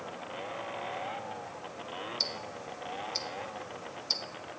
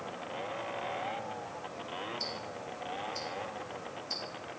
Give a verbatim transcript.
(no speech)